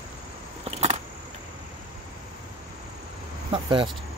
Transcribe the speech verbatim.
Not fast.